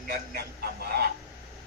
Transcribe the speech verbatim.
ng Ama.